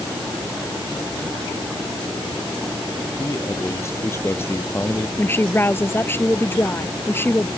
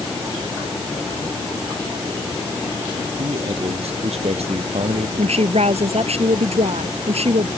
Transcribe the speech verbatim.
She ugly. Which goes to the final. When she rouses up, she will be dry. If she will